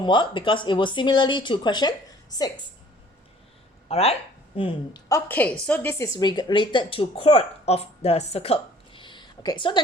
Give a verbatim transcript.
work because it was similarly to question six. All right. Mm. Okay, so this is related to chord of the circle. Okay, so the